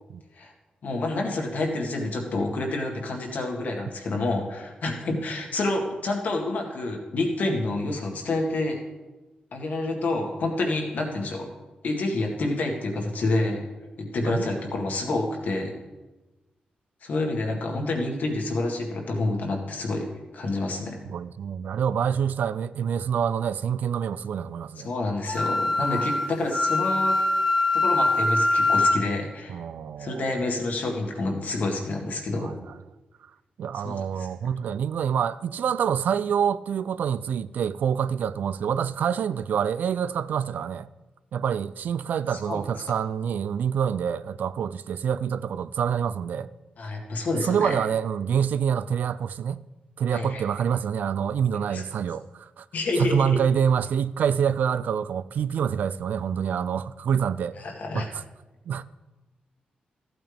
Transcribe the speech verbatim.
もう、ま、何それって入ってる時点でちょっと遅れてるなって感じちゃうぐらいなんですけども、それをちゃんとうまくリンクトインの良さを伝えてあげられると、本当に、なんて言うんでしょう。え、ぜひやってみたいっていう形で言ってくださるところもすごい多くて、そういう意味でなんか本当にリンクトインって素晴らしいプラットフォームだなってすごい感じますね。すごいですね。あれを買収した エムエス のあのね、先見の明もすごいなと思いますね。そうなんですよ。なんでけ、だからそのところもあって エムエス 結構好きで、それで エムエス の商品とかもすごい好きなんですけど、はいはい。いや、あそうなんですのー本当ね、リンクドイン、まあ、一番多分採用っていうことについて効果的だと思うんですけど、私会社員の時はあれ、営業で使ってましたからね。やっぱり新規開拓のお客そうですか。さんに、うんリンクドインで、えっと、アプローチして制約いたったことざらにありますんで、あ、やっぱそうでそすよね。れまではね、うん、原始的にあの、テレアポしてね、テレアポってわはいはい。かりますよね、あの、意味のないわかります、わか作業。ります。いやいや100万回いやいやいや。電話していっかい制約があるかどうかも ピーピー の世界ですけどね、本当にあの、確率なんて。まあ